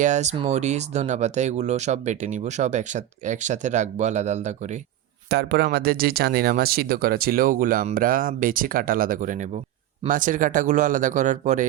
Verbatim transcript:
পেঁয়াজ, মরিচ, ধনেপাতা এগুলো সব বেটে নিব, সব একসাথে একসাথে রাখবো আলাদা আলাদা করে। তারপর আমাদের যে চাঁদিনা মাছ সিদ্ধ করা ছিল ওগুলো আমরা বেছে কাটা আলাদা করে নেব। মাছের কাটাগুলো আলাদা করার পরে